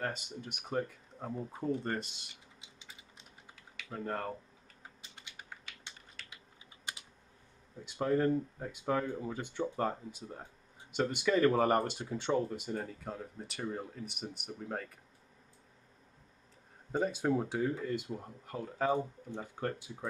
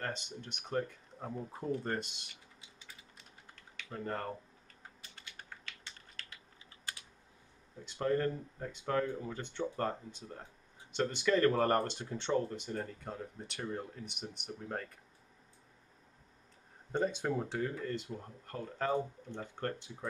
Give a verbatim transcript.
S and just click, and we'll call this for now Exponent, Expo, and we'll just drop that into there. So the scaler will allow us to control this in any kind of material instance that we make. The next thing we'll do is we'll hold L and left click to create